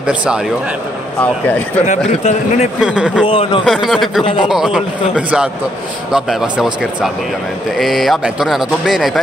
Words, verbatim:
Avversario? Certo. Ah, ok. Una brutta... non è più buono non è più buono. Volto. Esatto. Vabbè, ma stiamo scherzando ovviamente. E vabbè, il torneo è andato bene.